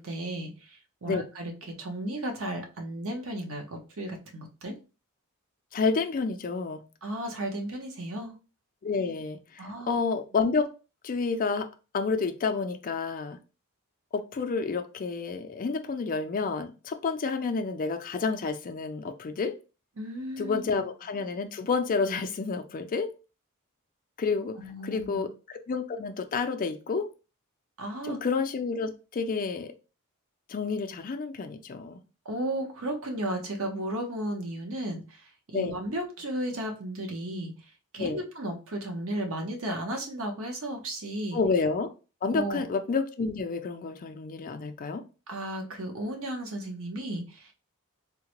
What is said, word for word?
때 네. 뭐랄까 이렇게 정리가 잘 안 된 편인가요? 그 어플 같은 것들? 잘 된 편이죠. 아 잘 된 편이세요? 네. 아. 어 완벽주의가 아무래도 있다 보니까 어플을 이렇게 핸드폰을 열면 첫 번째 화면에는 내가 가장 잘 쓰는 어플들, 두 번째 음. 화 화면에는 두 번째로 잘 쓰는 어플들 그리고 어. 그리고 금융권은 또 따로 돼 있고 좀 아. 그런 식으로 되게 정리를 잘하는 편이죠. 어 그렇군요. 아 제가 물어본 이유는 이 네. 완벽주의자분들이 이렇게 네. 핸드폰 어플 정리를 많이들 안 하신다고 해서 혹시 어 왜요? 어 완벽한 완벽주의인데 왜 그런 걸 정리를 안 할까요? 아 그 오은영 선생님이